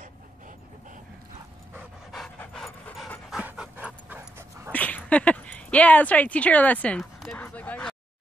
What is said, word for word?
Yeah, that's right. Teach her a lesson.